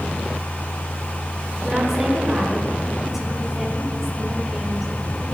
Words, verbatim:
But I'm saying goodbye to the family,